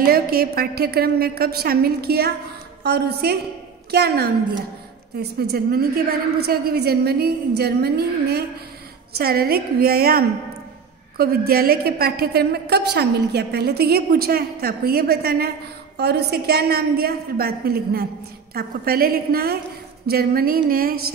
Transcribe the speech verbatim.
के पाठ्यक्रम में कब शामिल किया और उसे क्या नाम दिया। तो इसमें जर्मनी के बारे में पूछा कि जर्मनी जर्मनी ने शारीरिक व्यायाम को विद्यालय के पाठ्यक्रम में कब शामिल किया। पहले तो ये पूछा है तो आपको ये बताना है और उसे क्या नाम दिया फिर बाद में लिखना है। तो आपको पहले लिखना है जर्मनी ने